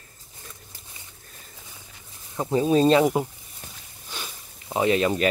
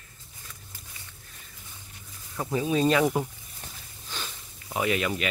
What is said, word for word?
Không hiểu nguyên nhân luôn. Ôi giờ dòng về